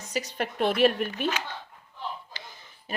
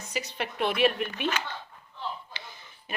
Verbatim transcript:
six factorial will be